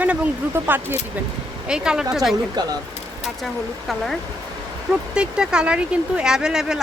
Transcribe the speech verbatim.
এবং দ্রুত পাঠিয়ে দিবেন। এই কালারটা হলুদ কালার, আচ্ছা হলুদ কালার, প্রত্যেকটা কালারই কিন্তু অ্যাভেলেবেল